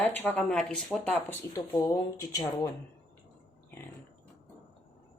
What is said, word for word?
At saka kamatis po, tapos ito pong chicharon. Yan.